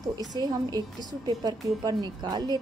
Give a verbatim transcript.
तो इसे हम एक टिश्यू पेपर के ऊपर निकाल लेते हैं।